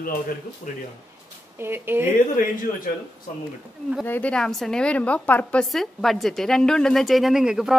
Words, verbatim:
അതായത് രാംസണ്ണ വരുമ്പോ purpose budget രണ്ടും ഉണ്ടെന്ന് വെച്ച് കഴിഞ്ഞാൽ നിങ്ങൾക്ക്